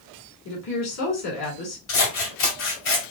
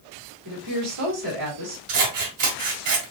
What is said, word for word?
It appears so, said Athos.